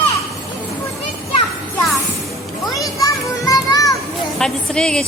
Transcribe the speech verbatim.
İpucu yapacağız. O yüzden bunları aldık. Hadi sıraya geç.